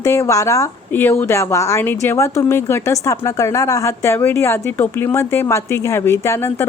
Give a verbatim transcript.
ते वारा येऊ द्यावा आणि जेव्हा तुम्ही घटस्थापना करणार आहात त्यावेळी आधी टोपलीमध्ये माती घ्यावी, त्यानंतर